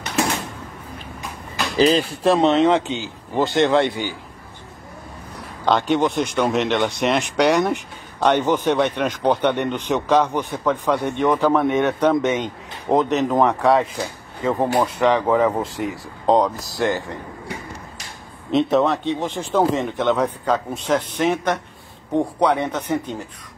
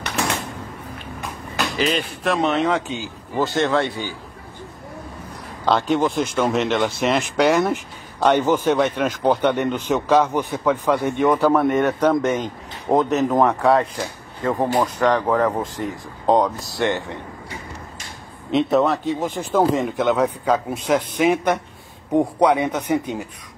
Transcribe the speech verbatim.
esse tamanho aqui, você vai ver. Aqui vocês estão vendo ela sem as pernas. Aí você vai transportar dentro do seu carro. Você pode fazer de outra maneira também, ou dentro de uma caixa, que eu vou mostrar agora a vocês. Ó, observem. Então aqui vocês estão vendo que ela vai ficar com sessenta por quarenta centímetros.